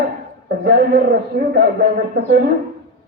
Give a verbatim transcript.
እግዚአብሔር ረሱ ከአጋዘት ተሰሉ